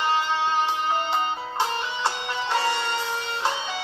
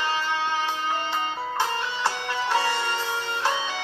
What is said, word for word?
(no speech)